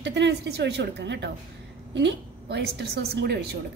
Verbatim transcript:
ഇഷ്ടത്തിനനുസരിച്ച് ഒഴിച്ചു കൊടുക്കാം കേട്ടോ. ഇനി ഓയിസ്റ്റർ സോസും കൂടി ഒഴിച്ചു കൊടുക്കാം.